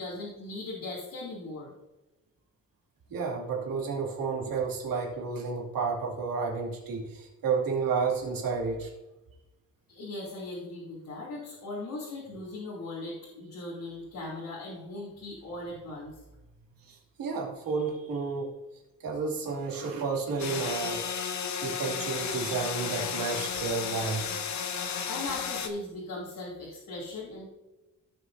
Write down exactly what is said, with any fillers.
doesn't need a desk anymore. Yeah, but losing a phone feels like losing a part of your identity. Everything lies inside it. Yes, I agree with that. It's almost like losing a wallet, journal, camera, and home key all at once. Yeah, phone mm, cases uh, show personally now. People choose design that match their life. And after sales become self expression and